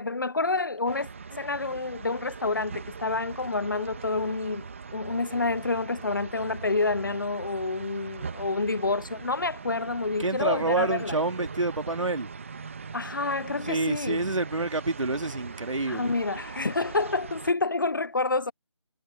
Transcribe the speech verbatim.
Me acuerdo de una escena de un, de un restaurante que estaban como armando todo un, una escena dentro de un restaurante, una pedida de mano o un, o un divorcio. No me acuerdo muy bien. Que entra a robar a un chabón vestido de Papá Noel. Ajá, creo que sí. Sí, sí, ese es el primer capítulo, ese es increíble. Ah, mira, sí tengo un recuerdo